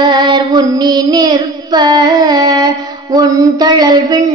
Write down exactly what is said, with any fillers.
உன்னி நிற்ப உன் தழல்